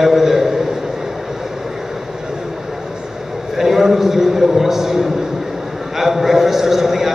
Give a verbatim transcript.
over there. If anyone who's looking who wants to have breakfast or something